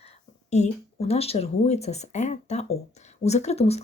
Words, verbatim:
І у нас чергується з Е та О. У закритому